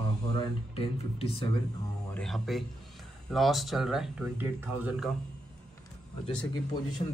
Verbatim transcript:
Horizon ten fifty seven और यहाँ पे लॉस चल रहा है ट्वेंटी एट थाउजेंड का। और जैसे कि पोजीशन